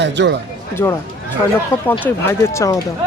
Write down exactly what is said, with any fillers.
হ্যাঁ জোড়া জোড়া ছয় লক্ষ পঞ্চাশ ভাইদের চাওয়া দাম।